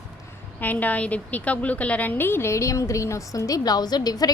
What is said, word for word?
And ఇది peacock blue colour అండి, radium green వస్తుంది బ్లౌజ్. డిఫరెంట్